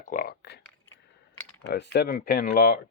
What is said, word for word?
lock. A seven pin lock